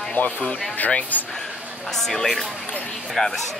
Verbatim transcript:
more food, drinks. I'll see you later. I got this.